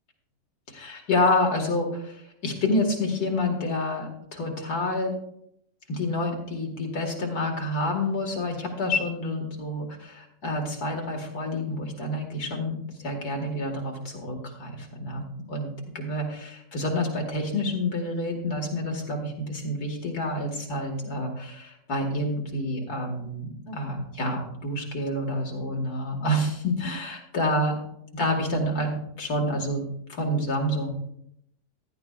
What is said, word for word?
Ja, also, ich bin jetzt nicht jemand, der total die neu die die beste Marke haben muss, aber ich habe da schon so so, äh, zwei, drei Vorlieben, wo ich dann eigentlich schon sehr gerne wieder darauf zurückgreife, ne? Und gebe besonders bei technischen Geräten, da ist mir das, glaube ich, 'n bisschen wichtiger als halt, äh, bei irgendwie, ähm, äh, ja, Duschgel oder so, ne? Da da habe ich dann, äh, schon also von Samsung.